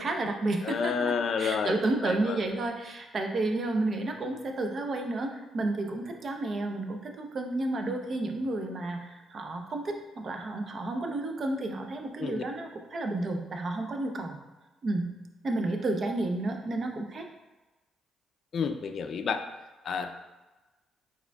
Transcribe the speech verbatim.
khá là đặc biệt. À, rồi, Tự tưởng hay tượng như quá. vậy thôi. Tại vì nhưng mà mình nghĩ nó cũng sẽ từ thói quen nữa. Mình thì cũng thích chó mèo, mình cũng thích thú cưng, nhưng mà đôi khi những người mà họ không thích hoặc là họ họ hông có nuôi thú cưng thì họ thấy một cái Ừm điều đó hứm. nó cũng khá là bình thường, tại họ hông có nhu cầu. Ừm, nên mình nghĩ từ trải nghiệm nữa nên nó cũng khác. Ừm, mình hiểu ý bạn. À